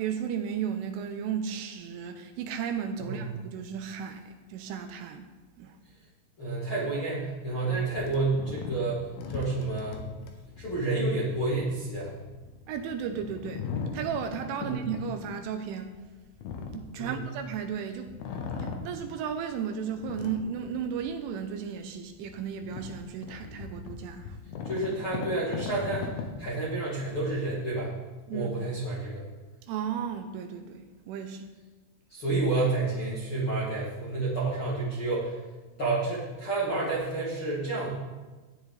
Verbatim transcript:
别墅里面有那个游泳池，一开门走两步就是海，就沙滩。嗯，泰国应该挺好，但是泰国这个叫什么，是不是人有点多，有点挤啊？哎，对对对对对，他给我他到的那天给我发照片，全部在排队，就但是不知道为什么，就是会有那么那么那么多印度人，最近也喜也可能也比较喜欢去泰泰国度假。就是它，对啊，就沙滩、海滩边上全都是人，对吧？我不太喜欢这个，哦，对对对，我也是。所以我要攒钱去马尔代夫那个岛上，就只有岛这它马尔代夫它是这样